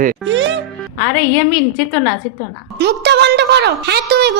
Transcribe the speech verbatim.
আরে ইয়ামিন চিতো না চিতো না মুখটা বন্ধ করো। হ্যাঁ তুমি